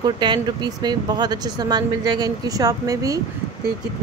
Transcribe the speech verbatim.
आपको ten rupees में भी बहुत अच्छा सामान मिल जाएगा इनकी शॉप में भी। देखिए